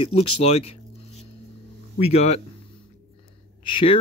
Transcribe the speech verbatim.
It looks like we got cherry